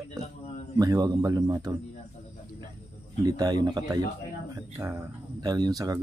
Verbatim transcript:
mahiwagang balon mga tol. Hindi tayo nakatayo at uh, dahil yun sa